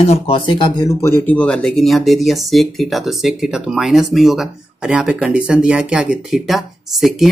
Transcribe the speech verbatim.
और कॉसे का value positive होगा, लेकिन यहाँ दे दिया सेक थीटा, तो सेक थीटा तो माइनस में ही होगा। और यहाँ पे कंडीशन दिया है क्या कि थीटा सेकेंड